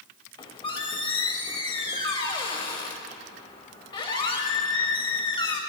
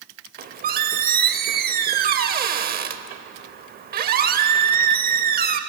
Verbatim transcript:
(no speech)